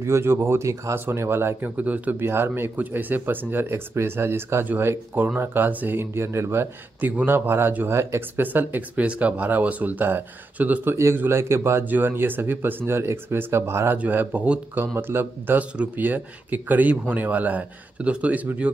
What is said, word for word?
Video जो बहुत ही खास होने वाला है, क्योंकि दोस्तों बिहार में कुछ ऐसे पैसेंजर एक्सप्रेस है जिसका जो है कोरोना काल से ही इंडियन रेलवे तिगुना भाड़ा जो है स्पेशल एक्सप्रेस का भाड़ा वसूलता है। तो दोस्तों एक जुलाई के बाद जो है ये सभी पैसेंजर एक्सप्रेस का भाड़ा जो है बहुत कम, मतलब दस रुपये के करीब होने वाला है। तो दोस्तों इस वीडियो